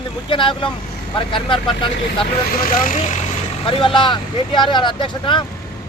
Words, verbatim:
ముఖ్య నాయకులం మరి కరీంనగర్ పట్టణానికి తరలి వెళ్తున్న జరిగింది. మరి వల్ల కేటీఆర్ గారి అధ్యక్షత